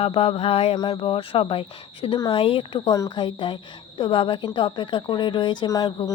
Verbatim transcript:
বাবা, ভাই, আমার বর সবাই, শুধু মাই একটু কম খাই তাই। তো বাবা কিন্তু অপেক্ষা করে রয়েছে মার ঘুম